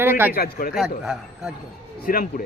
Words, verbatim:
কাজ করে, তাই তো? হ্যাঁ, কাজ করে শ্রীরামপুরে।